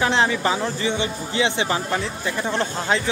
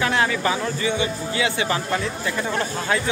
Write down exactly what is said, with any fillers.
কাৰণে আমি বানৰ যিসকল ভুগি আছে বানপানীত তেখেতসকলক সাহায্য